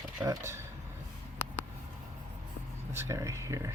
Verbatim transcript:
Like that. This guy right here.